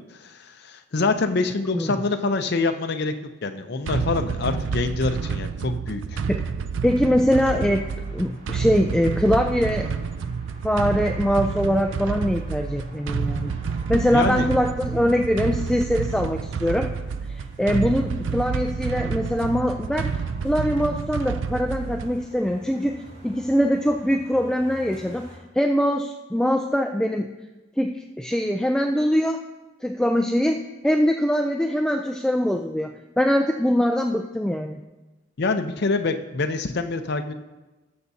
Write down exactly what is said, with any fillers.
Zaten beş bin doksanlara falan şey yapmana gerek yok yani. Onlar falan artık yayıncılar için yani çok büyük. Peki mesela e, şey e, klavye, fare, mouse olarak falan neyi tercih etmeliyim yani? Mesela yani, ben kulaklık örnek veriyorum, SteelSeries almak istiyorum. E, bunun klavyesiyle mesela ben klavye mouse'tan da paradan kaçmak istemiyorum. Çünkü ikisinde de çok büyük problemler yaşadım. Hem mouse mouse'da benim tik şeyi hemen doluyor, tıklama şeyi, hem de klavyede hemen tuşlarım bozuluyor. Ben artık bunlardan bıktım yani. Yani bir kere ben, ben eskiden beri takip